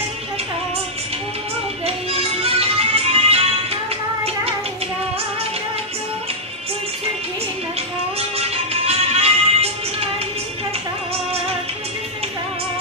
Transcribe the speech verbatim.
(no speech)